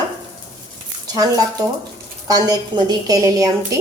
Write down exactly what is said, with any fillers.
छान लागतो कांद्यामध्ये केलेली आमटी।